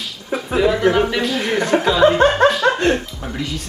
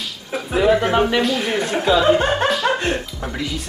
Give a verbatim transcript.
Ty to nám nemůžeš říkat. Blíží se